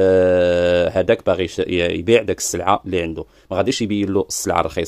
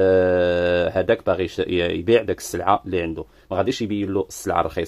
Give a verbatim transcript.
هذاك باغي يبيع داك السلعه اللي عنده، ما غاديش يبين له السلعه رخيصه.